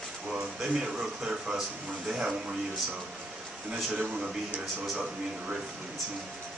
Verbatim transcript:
Well, they made it real clear for us when they had one more year, so the next year they weren't going to be here, so it's up to me and the Ravens leading team.